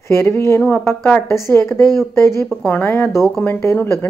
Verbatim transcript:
ਫਿਰ ਵੀ ਇਹਨੂੰ ਆਪਾਂ ਘੱਟ ਸੇਕ ਦੇ ਉੱਤੇ ਜੀ ਪਕਾਉਣਾ ਆ। ਦੋ ਕੁ ਮਿੰਟ ਇਹਨੂੰ ਲੱਗਣ